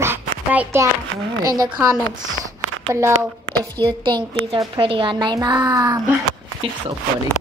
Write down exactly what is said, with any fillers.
Write down right. in the comments below if you think these are pretty on my mom. You're so funny.